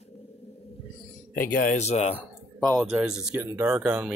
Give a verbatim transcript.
Hey guys, uh, apologize, it's getting dark on me.